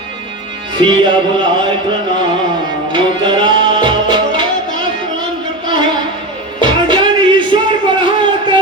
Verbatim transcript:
सिया बुलाए प्रणाम करा दास प्रणाम करता है। राजन ईश्वर बुलाए